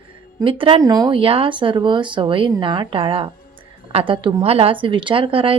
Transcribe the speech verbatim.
मित्रांनो, या सर्व सवयींना टाळा. आता तुम्हालाच विचार करायचा